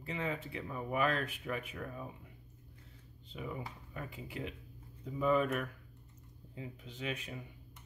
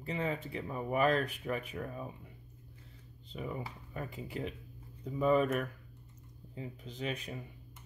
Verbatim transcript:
I'm gonna have to get my wire stretcher out so I can get the motor in position.